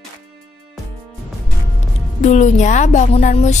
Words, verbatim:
Dulunya bangunan museum